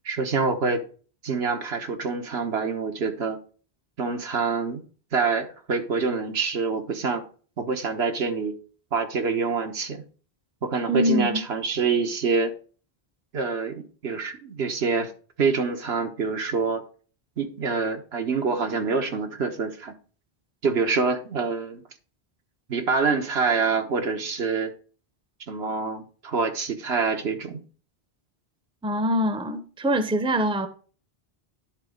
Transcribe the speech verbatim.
首先我会尽量排除中餐吧，因为我觉得中餐在回国就能吃，我不想我不想在这里花这个冤枉钱。我可能会尽量嗯尝试一些呃有时有些非中餐，比如说英呃呃英国好像没有什么特色菜，就比如说呃黎巴嫩菜啊，或者是什么土耳其菜啊这种。哦，土耳其菜的话。